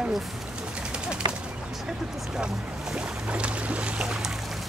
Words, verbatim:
Ich hätte das gerne.